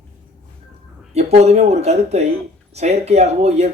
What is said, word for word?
எப்போதுமே ஒரு கருத்தை செயற்கையாகவோ இயற்கை